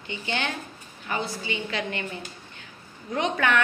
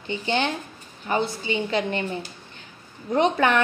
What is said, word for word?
ठीक है, house clean करने में। Grow plant